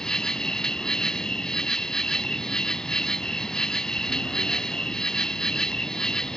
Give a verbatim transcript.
(no speech)